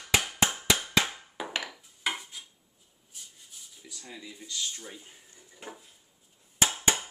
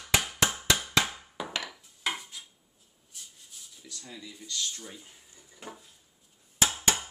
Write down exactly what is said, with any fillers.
But it's handy if it's straight.